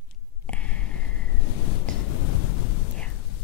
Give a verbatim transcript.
And yeah,